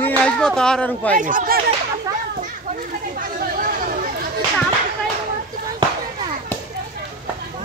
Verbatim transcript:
আসবো তার আর উপায় নেই।